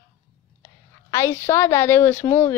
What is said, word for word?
I saw that it was moving.